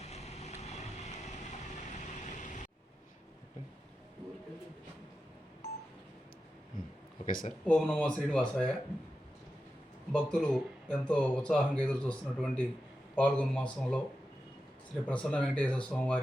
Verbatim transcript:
Okay sir. ఓం నమో శ్రీనివాసాయ. భక్తులు ఎంతో ఉత్సాహంగా ఎదురు చూస్తున్నటువంటి పాల్గొన మాసంలో శ్రీ ప్రసన్న వెంకటేశ్వర స్వామి వారి